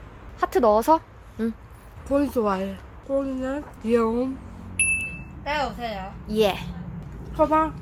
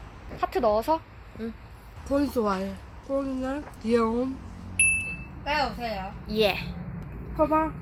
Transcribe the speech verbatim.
하트 넣어서? 응. 거기 좋아해. 거기는 귀여움. 빼오세요. 예. 봐봐.